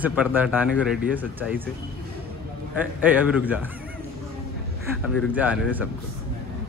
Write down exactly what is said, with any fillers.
से पर्दा हटाने को रेडी है सच्चाई से। ए, ए, अभी रुक जा अभी रुक जा आने दे सबको।